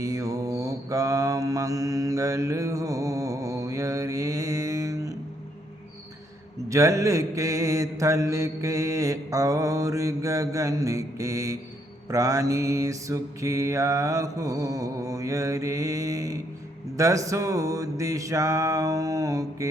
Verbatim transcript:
का मंगल होय रे। जल के थल के और गगन के प्राणी सुखिया होय रे। दसों दिशाओं के